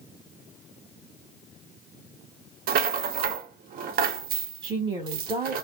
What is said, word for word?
She nearly died